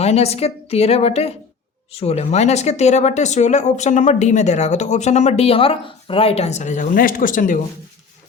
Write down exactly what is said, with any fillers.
Minus के तेरह बटे सोलह, माइनस के तेरह बटे सोलह ऑप्शन नंबर डी में दे रहा होगा, तो ऑप्शन नंबर डी हमारा राइट आंसर है जाएगा। नेक्स्ट क्वेश्चन देखो,